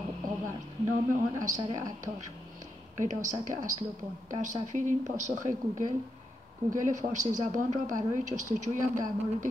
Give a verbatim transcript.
آورد. نام آن اثر عطار، قداست اصل و بن. در سفیر این پاسخ گوگل گوگل فارسی زبان را برای جستجویم در مورد